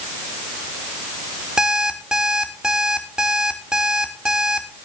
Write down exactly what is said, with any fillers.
(no speech)